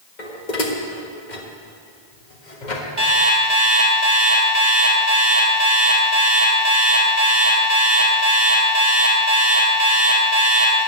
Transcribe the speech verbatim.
(no speech)